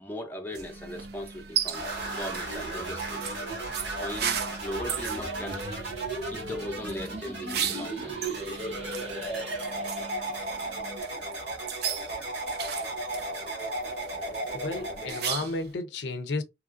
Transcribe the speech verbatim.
more awareness and responsibility from government and industry. Only global teamwork can keep the ozone layer healthy in the long term. When environmental changes